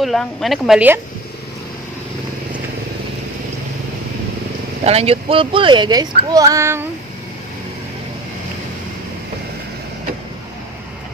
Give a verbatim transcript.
pulang. Mana kembalian? Kita lanjut pul-pul ya guys, pulang.